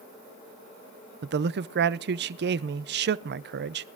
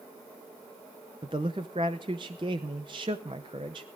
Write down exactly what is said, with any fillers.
But the look of gratitude she gave me shook my courage.